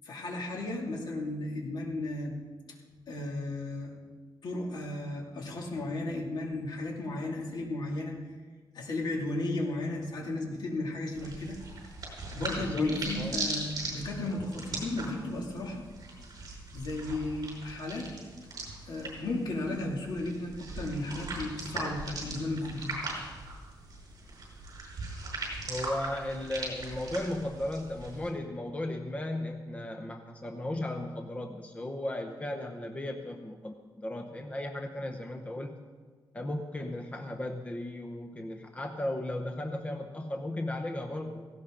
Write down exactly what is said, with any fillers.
في حالة حرجة مثلا إدمان آه، طرق آه، أشخاص معينة، إدمان حاجات معينة، أساليب معينة، أساليب عدوانية معينة. ساعات الناس بتدمن حاجة شبه كده. برضه بيبقى في آه، دكاترة متخصصين بيحطوا الصراحة زي حالات آه، ممكن علاجها بسهولة جدا أكتر من الحالات الصعبة بتاعت إدمان المخدرات. هو ال- الموضوع المخدرات ده موضوع الإد- موضوع الإدمان إحنا ما حصرناهوش على المخدرات بس، هو الفئة الأغلبية بتبقى في المخدرات، لأن أي حاجة تانية زي ما أنت قلت ممكن نلحقها بدري، وممكن نلحق حتى لو لو دخلنا فيها متأخر ممكن نعالجها برضه.